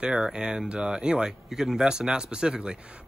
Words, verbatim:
there. And uh, anyway, you could invest in that specifically.